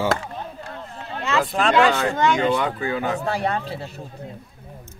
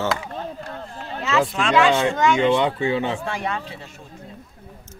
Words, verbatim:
Ja sam i ovako i onako. Zna jače da šutne.